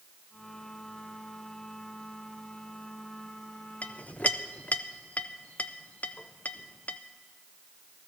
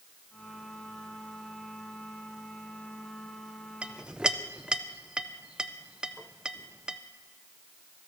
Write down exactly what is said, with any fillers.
(no speech)